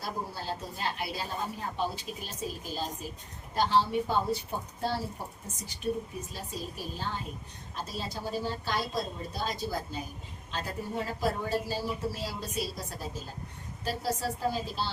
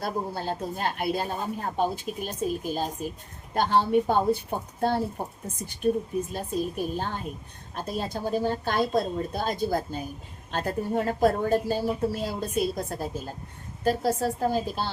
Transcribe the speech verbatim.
बघू मला तुम्ही आयडिया लावा मी हा पाऊच कितीला सेल केला असेल. तर हा मी पाऊच फक्त आणि फक्त सिक्स्टी रुपीजला सेल केलेला आहे. आता याच्यामध्ये मला काय परवडतं अजिबात नाही. आता तुम्ही म्हणा परवडत नाही मग तुम्ही एवढं सेल कसं काय केलं. तर कसं असतं माहिती का